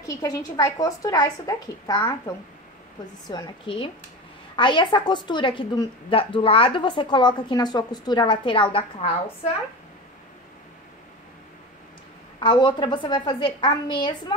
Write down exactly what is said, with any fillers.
Aqui que a gente vai costurar isso daqui, tá? Então, posiciona aqui. Aí, essa costura aqui do, da, do lado, você coloca aqui na sua costura lateral da calça. A outra, você vai fazer a mesma